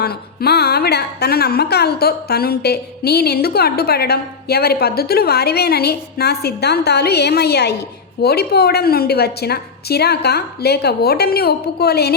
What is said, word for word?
మా ఆవిడ తన నమ్మకాలతో తనుంటే నేనెందుకు అడ్డుపడడం? ఎవరి పద్ధతులు వారివేనని నా సిద్ధాంతాలు ఏమయ్యాయి? ఓడిపోవడం నుండి వచ్చిన చిరాక లేక ఓటమిని ఒప్పుకోలేని